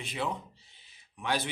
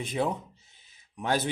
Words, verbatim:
região, mas o